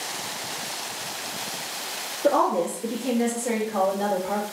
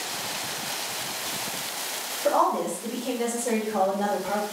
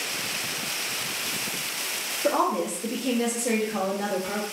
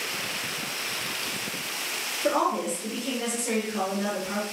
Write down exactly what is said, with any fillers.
For all this, it became necessary to call another parliament.